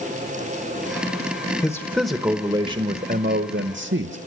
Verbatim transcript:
His physical relation with M O then ceased.